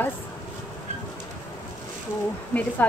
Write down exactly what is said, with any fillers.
तो मेरे साथ